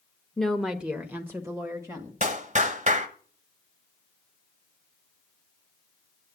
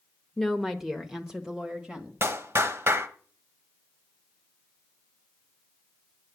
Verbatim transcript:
No, my dear, answered the lawyer gently.